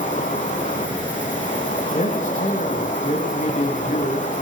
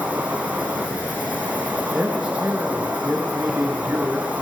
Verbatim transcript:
Every single good living here